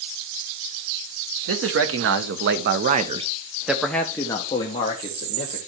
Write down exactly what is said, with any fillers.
This is recognized of late by writers that perhaps do not fully mark its significance.